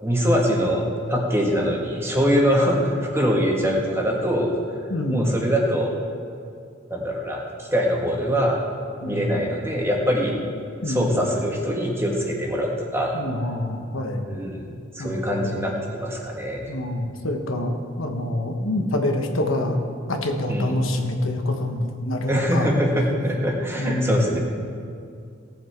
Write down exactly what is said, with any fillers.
味噌味のパッケージなのに醤油の袋を入れちゃうとかだと、うん、もうそれだとなんだろうな、機械の方では見れないので、やっぱり操作する人に気をつけてもらうとか、うんはいうん、そういう感じになってきますかね。うん、それかあの食べる人が開けてお楽しみということになるのか、うん、そうですね。